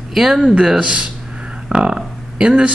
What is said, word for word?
In this, uh, in this